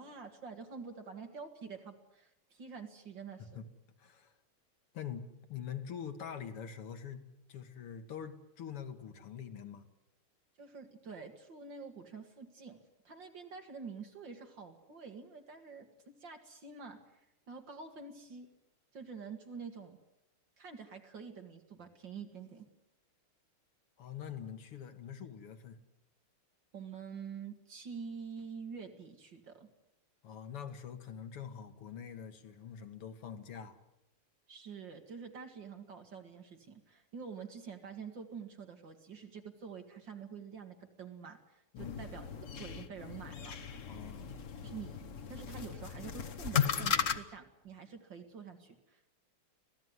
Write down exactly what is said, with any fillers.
哇出来，就恨不得把那个貂皮给它披上去，真的是。那你你们住大理的时候是就是都是住那个古城里面吗？就是对住那个古城附近，他那边当时的民宿也是好贵，因为当时假期嘛，然后高峰期就只能住那种看着还可以的民宿吧，便宜一点点。哦，那你们去的你们是五月份。我们七月底去的。哦，那个时候可能正好国内的学生什么都放假。是，就是当时也很搞笑的一件事情，因为我们之前发现坐公车的时候，即使这个座位它上面会亮那个灯嘛，就代表这个座已经被人买了。哦，就是你，但是它有时候还是会空的，在某些站，你还是可以坐上去。